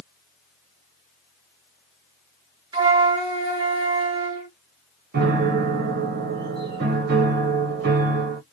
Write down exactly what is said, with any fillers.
(no speech)